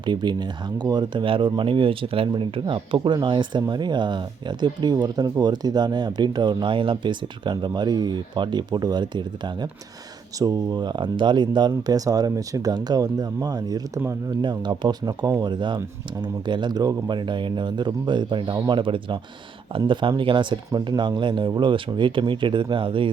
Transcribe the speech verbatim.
அப்படி இப்படின்னு. அங்கே ஒருத்தன் வேற ஒரு மனைவியை வச்சு கல்யாணம் பண்ணிகிட்ருக்கான், அப்போ கூட நாயஸ்தை மாதிரி அது எப்படி ஒருத்தனுக்கு ஒருத்தி தானே அப்படின்ற ஒரு நாயெல்லாம் பேசிகிட்டு இருக்கான்ற மாதிரி பாட்டியை போட்டு வருத்தி எடுத்துட்டாங்க. ஸோ அந்த ஆள் இந்த ஆளுன்னு பேச ஆரம்பித்து கங்கா வந்து அம்மா நிறுத்தமான என்ன அவங்க அப்பா சொன்ன கோவம் வருதா, நமக்கு எல்லாம் துரோகம் பண்ணிட்டான், என்னை வந்து ரொம்ப இது பண்ணிட்டான், அவமானப்படுத்திட்டான், அந்த ஃபேமிலிக்கெல்லாம் செட் பண்ணிட்டு நாங்களாம் என்ன எவ்வளோ கஷ்டம் வீட்டை மீட்டு எடுத்துக்கிறேன் அது